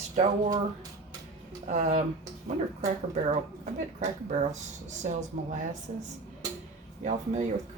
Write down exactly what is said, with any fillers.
store. Um, wonder if Cracker Barrel, I bet Cracker Barrel sells molasses. Y'all familiar with